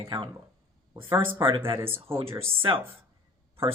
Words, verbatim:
accountable. The first part of that is hold yourself